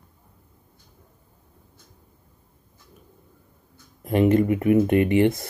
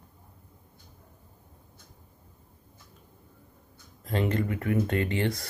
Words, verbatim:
angle between radius